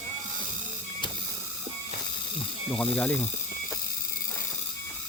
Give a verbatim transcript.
Doon kami galing.